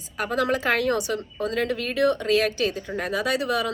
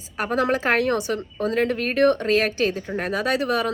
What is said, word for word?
അപ്പോൾ നമ്മൾ കഴിഞ്ഞ ദിവസം ഒന്ന് രണ്ട് വീഡിയോ റിയാക്ട് ചെയ്തിട്ടുണ്ടായിരുന്നു. അതായത് വേറെ